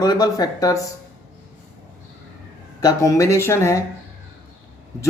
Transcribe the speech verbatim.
controllable factors का combination है